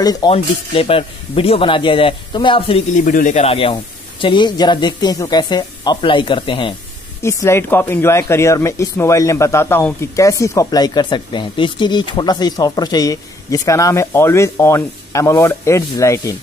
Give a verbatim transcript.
On display पर video बना दिया जाए, तो मैं आप सभी के लिए वीडियो लेकर आ गया हूँ। चलिए जरा देखते हैं इसको कैसे अप्लाई करते हैं। इस स्लाइड को आप एंजॉय करिए और मैं इस मोबाइल में बताता हूँ कि कैसे इसको अप्लाई कर सकते हैं। तो इसके लिए छोटा सा ये सॉफ्टवेयर चाहिए जिसका नाम है always on AMOLED as lighting.